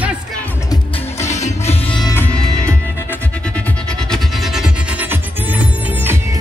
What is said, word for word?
Let's go!